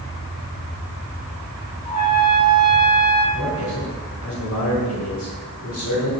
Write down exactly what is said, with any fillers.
What is it? As the ladder begins, with certain